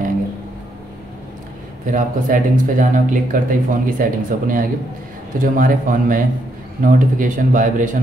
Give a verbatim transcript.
आएंगे। फिर आपको सेटिंग्स पे जाना, क्लिक करते ही फ़ोन की सेटिंग्स ओपन आएगी। तो जो हमारे फ़ोन में नोटिफिकेशन, वाइब्रेशन